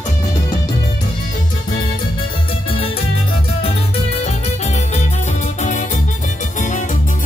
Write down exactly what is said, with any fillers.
(no speech)